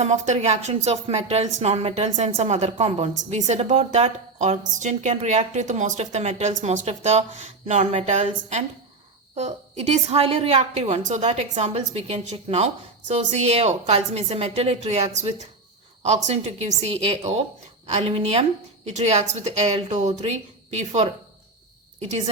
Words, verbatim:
some of the reactions of metals, non-metals and some other compounds. We said about that oxygen can react with most of the metals, most of the non-metals, and uh, it is highly reactive one. So that examples we can check now. So C A O, calcium is a metal, it reacts with oxygen to give C A O. Aluminium, it reacts with A L two O three. P four, it is a